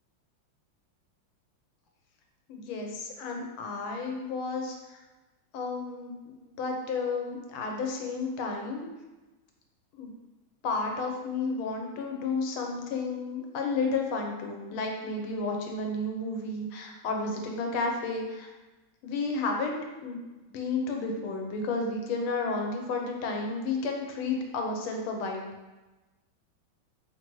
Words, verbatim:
Yes, and I was, um, but um, at the same time, part of me want to do something a little fun too, like maybe watching a new movie or visiting a cafe we haven't been to before because weekend are only for the time we can treat ourselves a bite.